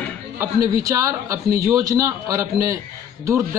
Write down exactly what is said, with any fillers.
अपने विचार, अपनी योजना और अपने दूर